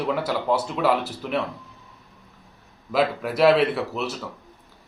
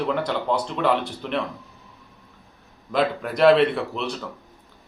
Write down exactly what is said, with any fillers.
కూడా చాలా పాజిటివ్ కూడా ఆలోచిస్తూనే ఉన్నాం. బట్ ప్రజావేదిక కూల్చడం,